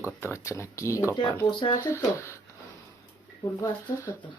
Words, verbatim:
করতে পারছে না, কি কপাল। বসে আছে তো, ফুলবো আস্তে আস্তে তো।